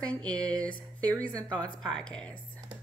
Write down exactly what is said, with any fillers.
thing is Theories and Thoughts podcast.